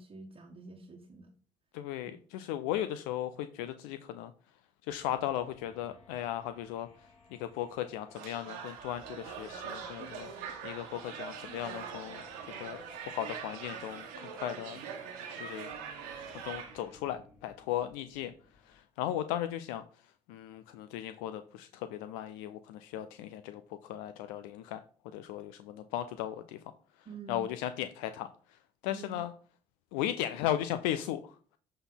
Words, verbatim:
去讲这些事情的。对，就是我有的时候会觉得自己可能就刷到了，会觉得哎呀，好比说一个播客讲怎么样能更专注的学习，或者说一个播客讲怎么样能从这个不好的环境中更快的就是从中走出来，摆脱逆境。然后我当时就想，嗯，可能最近过得不是特别的满意，我可能需要听一下这个播客来找找灵感，或者说有什么能帮助到我的地方。然后我就想点开它，但是呢，我一点开它我就想倍速，